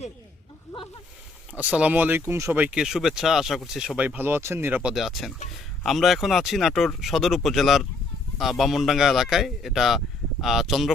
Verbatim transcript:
আসসালামু আলাইকুম, সবাইকে শুভেচ্ছা। আশা করছি সবাই ভালো আছেন, নিরাপদে আছেন। আমরা এখন আছি নাটোর সদর উপজেলার বামনডাঙ্গা এলাকায়। এটা চন্দ্র